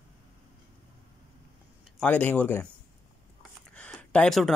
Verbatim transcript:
आगे देखेंगे और करें टाइप्स ऑफ